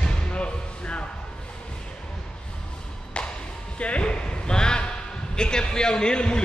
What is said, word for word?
một nào. Ok. Mà cái kẹp veo này là mùi